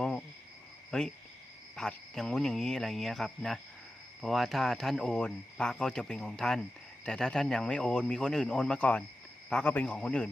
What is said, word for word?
เฮ้ยผัดอย่างงู้นอย่างนี้อะไรเงี้ยครับนะเพราะว่าถ้าท่านโอนพระก็จะเป็นของท่านแต่ถ้าท่านยังไม่โอนมีคนอื่นโอนมาก่อนพระก็เป็นของคนอื่น